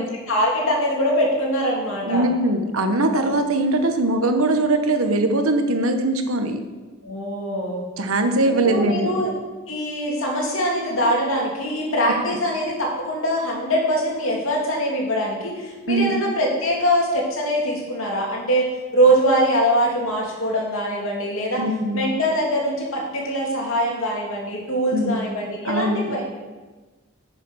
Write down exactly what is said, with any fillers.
మంచి టార్గెట్ అనేది కూడా పెట్టుకున్నారనమాట. హ్మ్. అన్న తర్వాత ఏంటంటే అసలు మొఖం గూడా చూడట్లేదు. వెళ్ళిపోతుంది కిందకి దించుకొని. ఓహ్! ఛాన్సే ఇప్పుడు ఇవ్వలేదు మేము. మీరు ఈ సమస్య అనేది దాటడానికి ఈ ప్రాక్టీస్ అనేది తప్పకుండా వంద శాతం మీ ఎఫర్ట్స్ అనేవి ఇవ్వడానికి హ్మ్. మీరేదైనా ప్రత్యేక స్టెప్స్ అనేవి తీసుకున్నారా? అంటే రోజువారీ అలవాట్లు మార్చుకోవడం గానివ్వండి, లేదా హ్మ్. మెంటర్ దగ్గర నుంచి పర్టిక్యులర్ సహాయం గానివ్వండి, టూల్స్ హ్మ్. గానివ్వండి, అవును. ఎలాంటివి